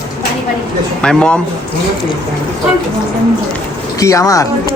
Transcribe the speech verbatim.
মাই মম কি আমার